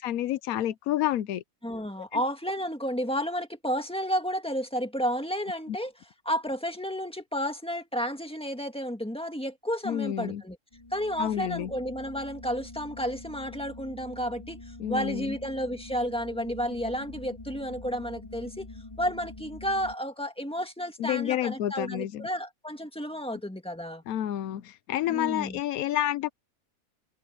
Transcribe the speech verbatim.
అనేది చాలా ఎక్కువగా ఉంటాయి. ఆ! ఆఫ్‌లైన్ అనుకోండి వాళ్ళు మనకి పర్సనల్‌గా గూడా తెలుస్తారు. ఇప్పుడు ఆన్‌లైన్ అంటే ఆ ప్రొఫెషనల్ నుంచి పర్సనల్ ట్రాన్సిషన్ ఏదైతే ఉంటుందో అది ఎక్కువ సమయం హ్మ్. పడుతుంది. కానీ ఆఫ్‌లైన్ అవునండి. అనుకోండి మనం వాళ్ళని కలుస్తాం, కలిసి మాట్లాడుకుంటాం కాబట్టి వాళ్ళ హ్మ్. జీవితంలో విషయాలు గానివ్వండి, వాళ్ళు ఎలాంటి వ్యక్తులు అని కూడా మనకు తెలిసి వాళ్ళు మనకి ఇంకా ఒక ఎమోషనల్ స్టాండ్‌లో కనెక్ట్ దగ్గరైపోతారు. అవ్వడానికి నిజం. కూడా కొంచెం సులభం అవుతుంది కదా! ఆ! అండ్ మళ్ళా హ్మ్. ఎ ఎలా అంటే